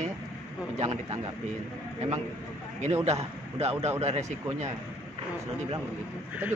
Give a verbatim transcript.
jangan ditanggapin. Memang ini udah udah udah udah resikonya. Selalu dibilang begitu. Kita juga